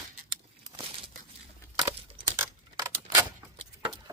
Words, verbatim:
(no speech)